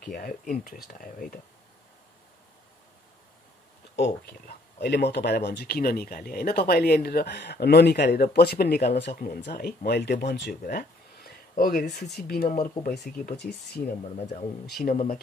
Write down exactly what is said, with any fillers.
के आयो इन्ट्रेस्ट आयो है त ओके ल अहिले म तपाईलाई भन्छु किन निकाले हैन तपाईले यहाँनिर ननिकालेर पछि पनि निकाल्न सक्नुहुन्छ है म अहिले त्यो भन्छु यो कुरा ओके त्यसपछि बी नम्बरको भइसकेपछि सी नम्बरमा जाउँ सी नम्बरमा